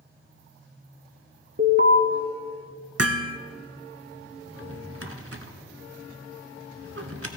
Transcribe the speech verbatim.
(no speech)